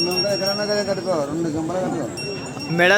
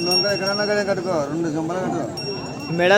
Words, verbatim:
ఎక్కడన్నా కట్టుకో రెండు జంపలు కట్టుకో మెడ